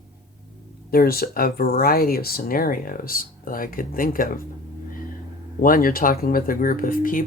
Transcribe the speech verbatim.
there's a variety of scenarios that I could think of. One, you're talking with a group of people